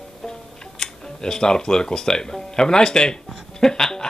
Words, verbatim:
It's not a political statement. Have a nice day.